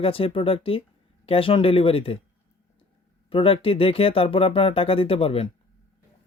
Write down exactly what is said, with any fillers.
কাছে এই প্রোডাক্টটি ক্যাশ অন ডেলিভারিতে। প্রোডাক্টটি দেখে তারপর আপনারা টাকা দিতে পারবেন।